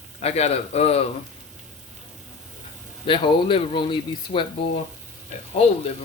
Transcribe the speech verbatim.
I got a, uh, that whole living room need to be swept, boy. That whole living room.